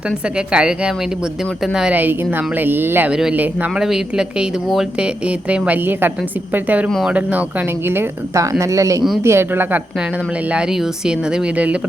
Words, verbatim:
ഒക്കെ കഴുകാൻ വേണ്ടി ബുദ്ധിമുട്ടുന്നവരായിരിക്കും നമ്മളെല്ലാവരും അല്ലേ. നമ്മുടെ വീട്ടിലൊക്കെ ഇതുപോലത്തെ ഇത്രയും വലിയ കർട്ടൻസ് ഇപ്പോഴത്തെ ഒരു മോഡൽ നോക്കുകയാണെങ്കിൽ നല്ല ലെങ്തി ആയിട്ടുള്ള കർട്ടനാണ് നമ്മളെല്ലാവരും യൂസ് ചെയ്യുന്നത് വീടുകളിൽ.